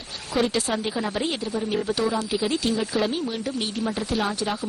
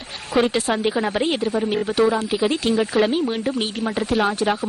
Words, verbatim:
குறித்த சந்தேக நபரை எதிர்வரும் இருபத்தோராம் தேதி திங்கட்கிழமை மீண்டும் நீதிமன்றத்தில் ஆஜராகும்